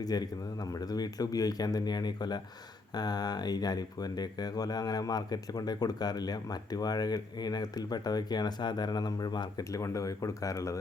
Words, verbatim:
വിചാരിക്കുന്നത്. നമ്മുടെ ഇത് വീട്ടിൽ ഉപയോഗിക്കാൻ തന്നെയാണ് ഈ കുല. ഈ ഞാലിപ്പൂവിൻ്റെയൊക്കെ കുല അങ്ങനെ മാർക്കറ്റിൽ കൊണ്ടുപോയി കൊടുക്കാറില്ല. മറ്റ് വാഴ ഇനത്തിൽപ്പെട്ടവയ്ക്കാണ് സാധാരണ നമ്മൾ മാർക്കറ്റിൽ കൊണ്ടുപോയി കൊടുക്കാറുള്ളത്.